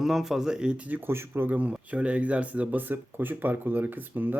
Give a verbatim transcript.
Ondan fazla eğitici koşu programı var. Şöyle egzersize basıp koşu parkurları kısmında